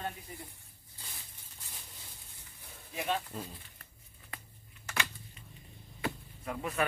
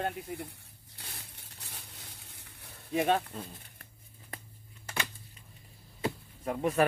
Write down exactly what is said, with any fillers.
nanti hidup. Iya kah? Hmm. Besar besar.